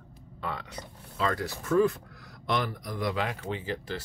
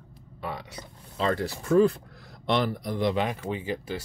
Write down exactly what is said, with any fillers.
uh, artist proof. On the back, we get this